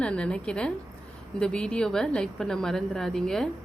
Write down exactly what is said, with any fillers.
நான் நினைக்கிறேன். இந்த வீடியோவை லைக் பண்ண மறந்துடாதீங்க.